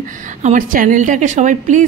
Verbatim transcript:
আমার চ্যানেলটাকে সবাই প্লিজ